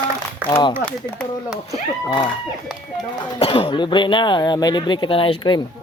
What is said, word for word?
Oh. Oh. Libre na, may libre kita na ice cream.